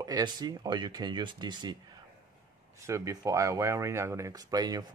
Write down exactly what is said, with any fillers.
A C or you can use D C. So before I wiring, I'm going to explain you